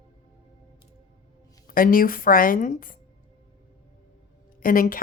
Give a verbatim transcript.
a new friend, an encounter.